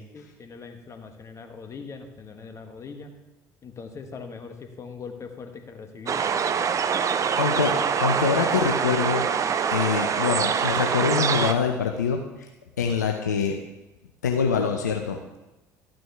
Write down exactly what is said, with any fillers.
tiene la inflamación en la rodilla, en los tendones de la rodilla. Entonces a lo mejor sí fue un golpe fuerte que recibió. Aunque, aunque ahora que recuerdo, eh, bueno, me recuerdo una jugada del partido en la que tengo el balón, ¿cierto?